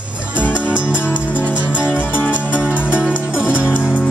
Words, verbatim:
(no speech)